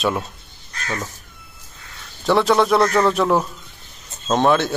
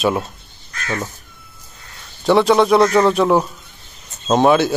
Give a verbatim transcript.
चलो चलो चलो चलो चलो चलो चलो हमारी